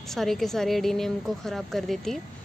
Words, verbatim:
सारे के सारे एडेनियम को ख़राब कर देती है।